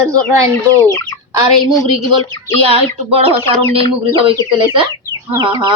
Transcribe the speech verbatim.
রানবো আর এই মুগরি কি বল ইয়া একটু বড় হস আর অমনি মুগরি সবাই খেতে লাইছে হ্যাঁ হ্যাঁ